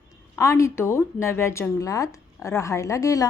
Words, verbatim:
आणि तो नव्या जंगलात राहायला गेला.